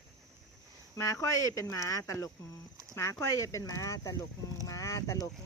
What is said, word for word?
หมาค่อยเป็นหมาตลกหมาค่อยเป็นหมาตลกหมาตลก